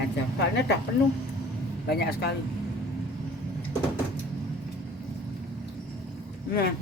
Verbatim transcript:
aja, soalnya udah penuh banyak sekali. Nah,